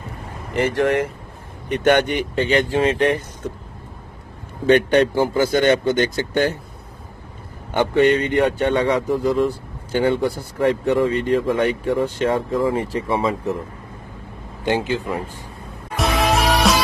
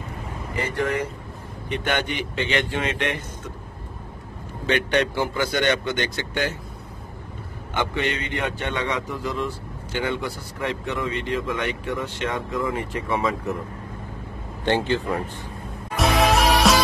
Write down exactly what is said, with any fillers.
जो Hitachi package unit है, bed type compressor है, आपको देख सकते हैं। आपको ये वीडियो अच्छा लगा तो जरूर चैनल को सब्सक्राइब करो, वीडियो को लाइक करो, शेयर करो, नीचे कमेंट करो। Thank you friends.